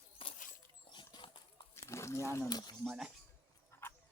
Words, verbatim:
May ano na, manay.